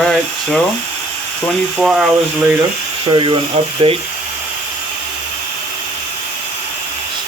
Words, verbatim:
Alright, so twenty-four hours later, show you an update.